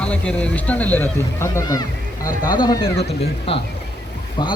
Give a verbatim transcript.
ನಾಲ್ಕೇರು ಇಷ್ಟನೇ ಇರತ್ತಿ ಅಂತಂದು ಅವ್ರು ದಾದ ಹೊಟ್ಟೆ ಇರ್ಗೊತ್ತಲ್ಲಿ ಹಾಂ